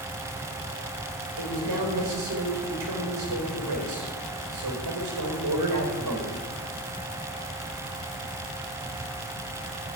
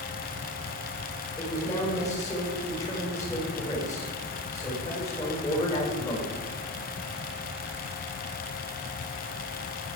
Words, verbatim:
It was now necessary to determine the state of the race, so Featherstone ordered out the vote.